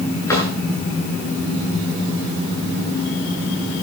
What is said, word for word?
(no speech)